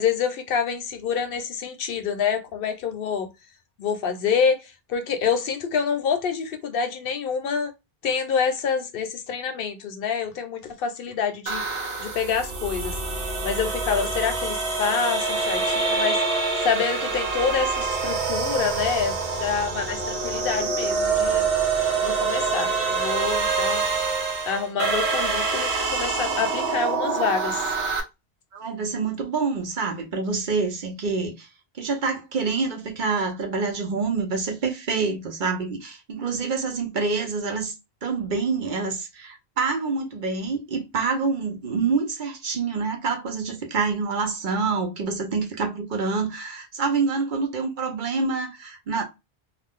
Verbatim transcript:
vezes eu ficava insegura nesse sentido, né? Como é que eu vou, vou fazer? Porque eu sinto que eu não vou ter dificuldade nenhuma tendo essas, esses treinamentos, né? Eu tenho muita facilidade de, de pegar as coisas. Mas eu ficava, será que eles passam certinho? Mas sabendo que tem toda essa estrutura, né? Dá mais tranquilidade mesmo de, de começar. Vou, então, arrumar meu currículo e começar a aplicar algumas vagas. Ai, vai ser muito bom, sabe? Para você, assim, que, que já está querendo ficar, trabalhar de home, vai ser perfeito, sabe? Inclusive, essas empresas, elas também, elas pagam muito bem e pagam muito certinho, né? Aquela coisa de ficar em enrolação, que você tem que ficar procurando. Salvo engano, quando tem um problema na,